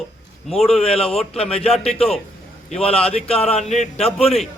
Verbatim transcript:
మూడు వేల ఓట్ల మెజార్టీతో ఇవాళ అధికారాన్ని డబ్బుని